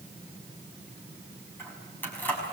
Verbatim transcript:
(no speech)